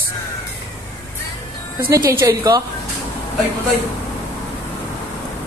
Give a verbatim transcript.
Tapos na-change oil ko? Ay, patay.